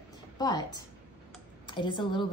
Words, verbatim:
but it is a little bit